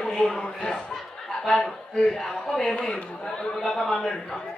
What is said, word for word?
Baru, baru. Eh, apa dia ni? Kita tak mahu.